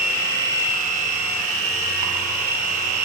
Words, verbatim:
(no speech)